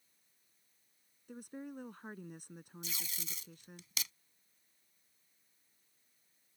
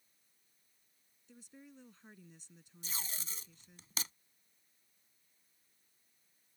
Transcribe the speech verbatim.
There was very little heartiness in the tone of this invitation.